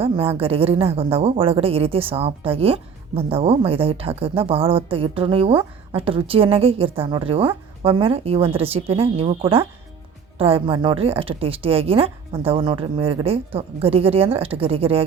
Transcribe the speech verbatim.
ಮ್ಯಾಗ ಗರಿ ಗರಿನ ಬಂದವು, ಒಳಗಡೆ ಈ ರೀತಿ ಸಾಫ್ಟಾಗಿ ಬಂದವು. ಮೈದಾ ಹಿಟ್ಟು ಹಾಕೋದ್ರಿಂದ ಭಾಳ ಹೊತ್ತು ಇಟ್ಟರು ಇವು ಅಷ್ಟು ರುಚಿಯನ್ನಾಗೆ ಇರ್ತಾವೆ ನೋಡಿರಿ. ಇವು ಒಮ್ಮೆಲೆ ಈ ಒಂದು ರೆಸಿಪಿನ ನೀವು ಕೂಡ ಟ್ರೈ ಮಾಡಿ ನೋಡಿರಿ, ಅಷ್ಟು ಟೇಸ್ಟಿಯಾಗಿನೇ ಬಂದವು ನೋಡಿರಿ. ಮೇಲ್ಗಡೆ ತೊ ಗರಿ ಗರಿ ಅಂದ್ರೆ ಅಷ್ಟು ಗರಿ ಗರಿಯಾಗಿ